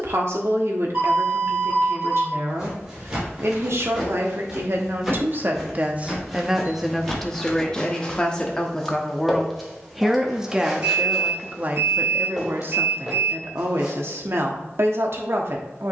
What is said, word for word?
possible he would ever come to think Cambridge narrow? In his short life Ricky had known two sudden deaths, and that is enough to disarrange any placid outlook on the world. Here it was gas, there electric light, but everywhere something, and always a smell. Always out to rough it,